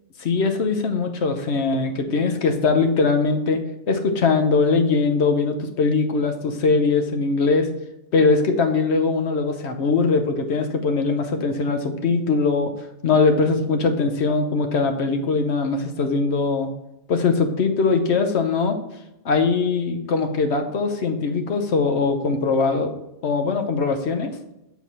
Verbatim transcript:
Sí, eso dicen mucho, o sea, que tienes que estar literalmente escuchando, leyendo, viendo tus películas, tus series en inglés, pero es que también luego uno luego se aburre porque tienes que ponerle más atención al subtítulo, no le prestas mucha atención como que a la película y nada más estás viendo pues el subtítulo y quieras o no, hay como que datos científicos o, o comprobado, o bueno, comprobaciones